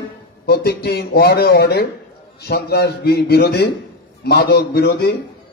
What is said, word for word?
প্রত্যেকটি ওয়ার্ডে ওয়ার্ডে সন্ত্রাস বিরোধী, মাদক বিরোধী